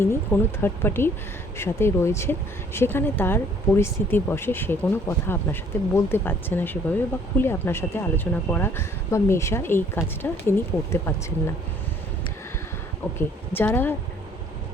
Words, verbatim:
তিনি কোনো থার্ড পার্টির সাথে রয়েছেন, সেখানে তার পরিস্থিতি বসে সে কোনো কথা আপনার সাথে বলতে পারছে না সেভাবে, বা খুলে আপনার সাথে আলোচনা করা বা মেশা এই কাজটা তিনি করতে পারছেন না। ওকে, যারা